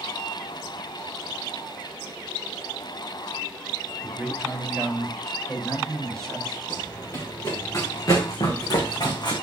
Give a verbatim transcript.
The great coming down, oh, not even the senses.